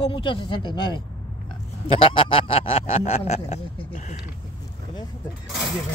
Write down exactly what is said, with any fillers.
Mucho sesenta y nueve.